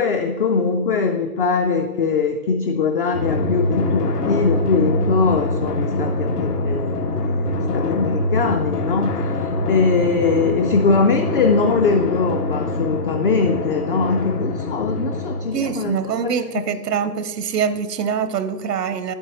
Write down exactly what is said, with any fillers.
E comunque mi pare che chi ci guadagna più di tutti, l'ho detto, sono gli Stati, gli Stati americani, no? E sicuramente non l'Europa, assolutamente, no? Anche non so, non so, ci Sì, sono le sono convinta che Trump si sia avvicinato all'Ucraina.